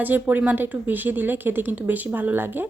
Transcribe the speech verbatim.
পেঁয়াজের পরিমাণটা একটু বেশি দিলে খেতে কিন্তু বেশি ভালো লাগে।